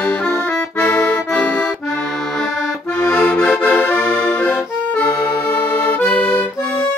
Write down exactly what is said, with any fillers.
(no speech)